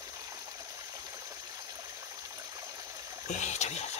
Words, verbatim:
Eh, Chadilla,